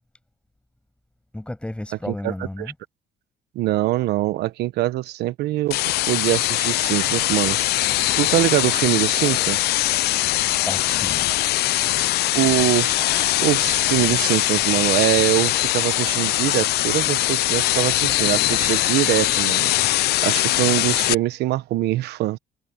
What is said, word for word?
Nunca teve esse Aqui em problema casa não, né? Não, não. Aqui em casa sempre eu podia assistir Simpsons, mano. Tu tá ligado o filme do Simpsons? Assim. O, o filme do Simpsons, mano, é, eu ficava assistindo direto. Todas as coisas que eu ficava assistindo, assistia direto, mano. Acho que foi um dos filmes que marcou minha infância.